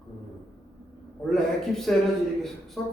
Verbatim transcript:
원래 깁스 에너지 이렇게 섞어